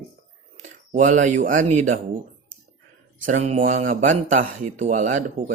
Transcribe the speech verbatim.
wala yu'anidahu sareng moal ngabantah itu walad